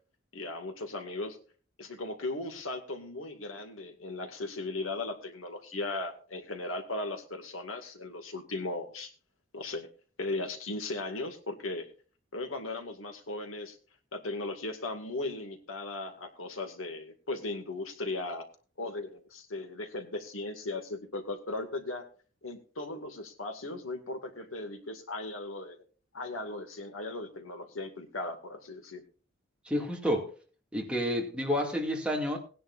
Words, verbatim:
y a muchos amigos, es que como que hubo un salto muy grande en la accesibilidad a la tecnología en general para las personas en los últimos, no sé, ¿qué dirías? quince años, porque creo que cuando éramos más jóvenes la tecnología estaba muy limitada a cosas de, pues, de industria o de, de, de, de ciencia, ese tipo de cosas. Pero ahorita ya en todos los espacios, no importa qué te dediques, hay algo de, hay algo de ciencia, hay algo de tecnología implicada, por así decir. Sí, justo. Y que, digo, hace diez años